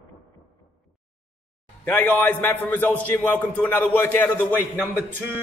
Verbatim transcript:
G'day guys, Matt from Results Gym. Welcome to another workout of the week, number two.